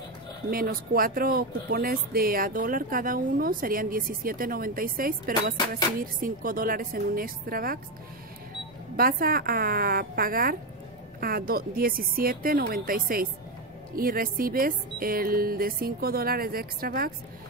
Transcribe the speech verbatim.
menos cuatro cupones de a dólar cada uno, serían diecisiete noventa y seis, pero vas a recibir cinco dólares en un extra bucks. Vas a, a pagar a diecisiete noventa y seis y recibes el de cinco dólares de extra bucks